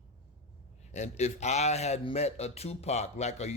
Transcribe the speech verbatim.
And if I had met a Tupac like a